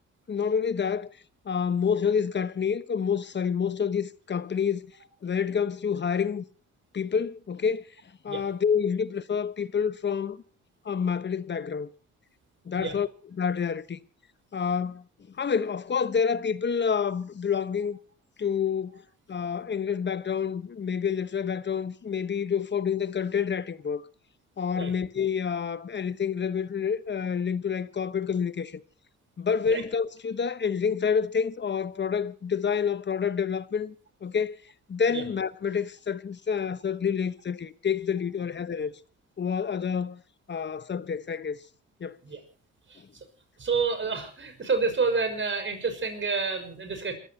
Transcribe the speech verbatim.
Not only that, uh, most of these companies, most sorry, most of these companies, when it comes to hiring people, okay, Yeah. uh, they usually prefer people from a mathematics background. That's Yeah. what that reality. Uh, I mean, of course, there are people uh, belonging to uh, English background, maybe a literary background, maybe do, for doing the content writing work, or Correct. maybe uh, anything related, uh, linked to like corporate communication. But when it Right. comes to the engineering side of things, or product design or product development, okay, then Yeah. mathematics certain, uh, certainly takes the lead, takes the lead or has an edge over other uh, subjects, I guess. Yep. Yeah. So, so, uh, so this was an uh, interesting uh, discussion